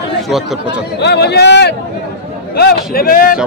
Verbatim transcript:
চুয়াত্তর পঁচাত্তর।